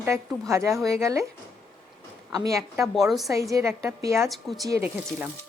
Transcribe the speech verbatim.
এটা একটু ভাজা হয়ে গেলে আমি একটা বড় সাইজের একটা পেঁয়াজ কুচিয়ে রেখেছিলাম